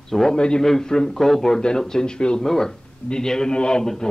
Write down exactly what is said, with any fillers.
So what made you move from Coalboard then up to Inchfield Moor? Did you ever know Albert?